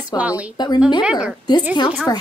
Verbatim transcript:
Wally. But remember, but remember this, this counts, counts for